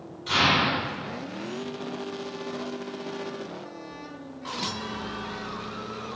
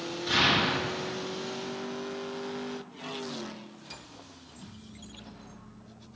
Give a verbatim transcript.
(no speech)